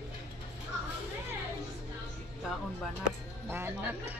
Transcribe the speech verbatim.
Kaon banat. Banat.